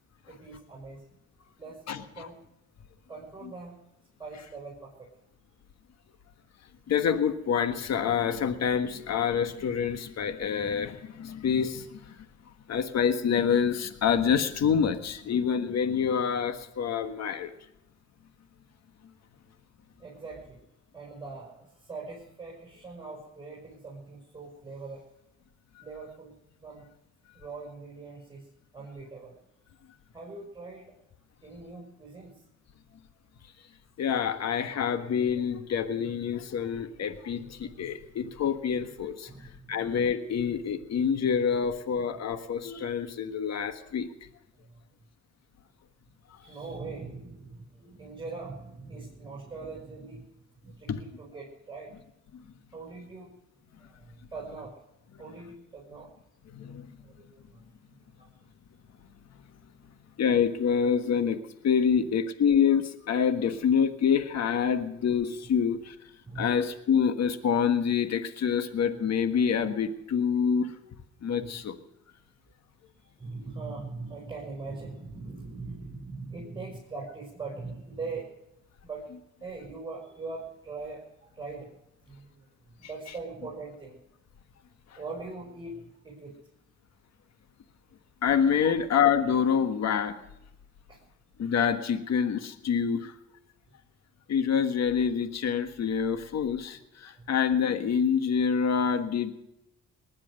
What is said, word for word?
It is amazing. Plus, you can control the spice level perfectly. That's a good point. So, Uh, sometimes our restaurants spi- uh, space uh, spice levels are just too much, even when you ask for mild. Exactly. And the satisfaction of creating something so flavor, flavorful from raw ingredients is unbeatable. Have you tried any new cuisines? Yeah, I have been dabbling in some Epithi- Ethiopian foods. I made in- injera for our first times in the last week. No way. Injera is nostalgically tricky to get right. How did you turn out? How did it turn out? Yeah, it was an exper- experience. I definitely had the su- uh, spo- uh, spongy textures, but maybe a bit too much so. Huh, I can imagine. It takes practice, but they, but hey, you are you are try, tried. That's the important thing. What do you eat it with? I made a Doro van, the chicken stew. It was really rich and flavorful, and the injera did